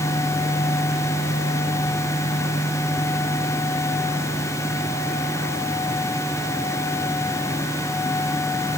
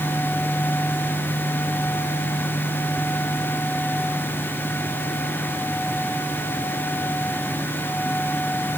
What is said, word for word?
(no speech)